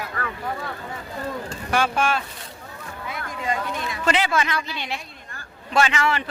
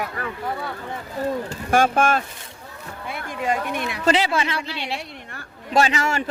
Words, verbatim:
อ้าวพ่อพ่อพ่อพ่อไอ้ที่เดือกินนี่นะคุณได้บอลเฮากินนี่เลยบอลเฮา